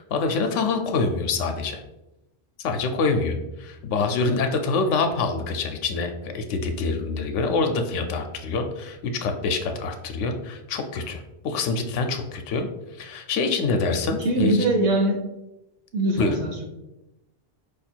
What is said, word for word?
Bademşehir'de tahıl koymuyor sadece. Sadece koymuyor. Bazı ürünlerde tahıl daha pahalı kaçar içine diğer ürünlere göre. Orada da fiyat arttırıyor. üç kat beş kat arttırıyor. Çok kötü. Bu kısım cidden çok kötü. Şey için ne dersin? Ki bir de yani lütfen sen söyle.